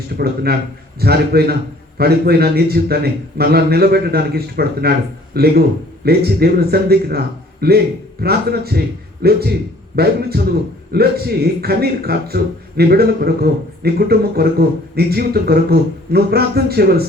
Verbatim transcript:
ఇష్టపడుతున్నాడు. జారిపోయిన పడిపోయిన నీ జీవితాన్ని మళ్ళా నిలబెట్టడానికి ఇష్టపడుతున్నాడు. లేగు, లేచి దేవుని సన్నిధికి రా, లే, ప్రార్థన చేయి, లేచి బైబిల్ చదువు, లేచి కన్నీరు కార్చు. నీ బిడ్డల కొరకు, నీ కుటుంబం కొరకు, నీ జీవితం కొరకు నువ్వు ప్రార్థన చేయవలసి